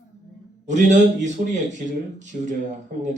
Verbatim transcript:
우리는 이 소리에 귀를 기울여야 합니다.